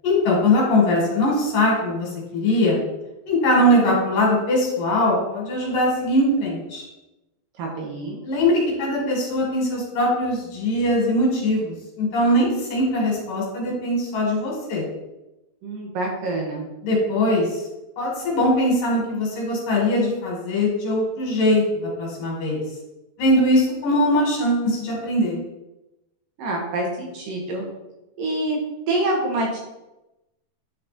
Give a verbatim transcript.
Então, quando a conversa não sai como você queria, tentar não levar para o lado pessoal pode ajudar a seguir em frente. Tá bem. Lembre que cada pessoa tem seus próprios dias e motivos, então nem sempre a resposta depende só de você. Hum, bacana. Depois, pode ser bom pensar no que você gostaria de fazer de outro jeito da próxima vez, vendo isso como uma chance de aprender. Ah, faz sentido. E tem alguma